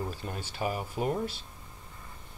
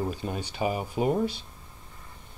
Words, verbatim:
with nice tile floors.